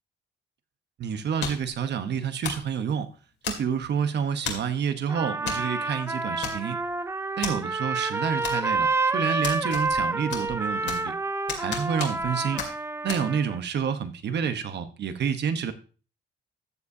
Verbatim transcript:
你说到这个小奖励，它确实很有用。就比如说，像我写完一页之后，我就可以看一集短视频。但有的时候实在是太累了，就连连这种奖励的我都没有动力，还是会让我分心。那有那种适合很疲惫的时候，也可以坚持的